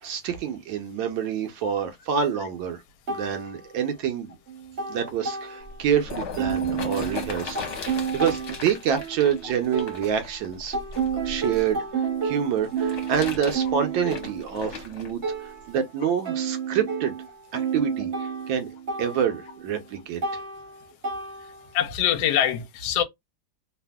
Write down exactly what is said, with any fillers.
sticking in memory for far longer than anything that was carefully planned or rehearsed because they capture genuine reactions, uh, shared humor, and the spontaneity of youth that no scripted activity can ever replicate. Absolutely right. So